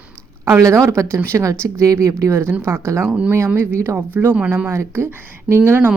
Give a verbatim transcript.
அவ்வளோதான். ஒரு பத்து நிமிஷம் கழிச்சு கிரேவி எப்படி வருதுன்னு பார்க்கலாம். உண்மையாகவே வீடு அவ்வளோ மணமாக இருக்குது. நீங்களும் நம்ம